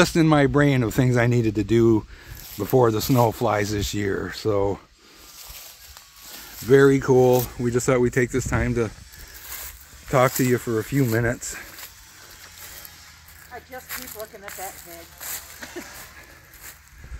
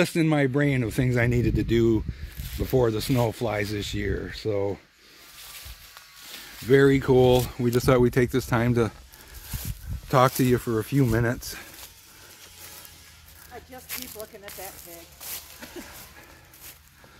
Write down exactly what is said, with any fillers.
Just in my brain of things I needed to do before the snow flies this year. So very cool. We just thought we'd take this time to talk to you for a few minutes. I just keep looking at that pig.